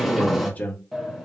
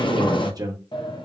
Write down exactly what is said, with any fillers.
Immagino.